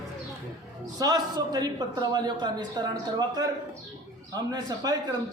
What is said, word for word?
सात सौ करीब पत्रावलियों का निस्तारण करवाकर हमने सफाई कर्मचारी